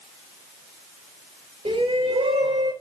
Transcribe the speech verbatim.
(no speech)